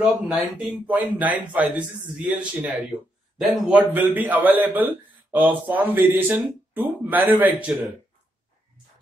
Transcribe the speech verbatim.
of nineteen point nine five. This is real scenario. Then what will be available uh, form variation to manufacturer?